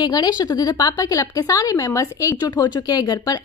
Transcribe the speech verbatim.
गणेश चतुर्थी तो पापा क्लब के सारे मेंबर्स एकजुट हो चुके हैं घर पर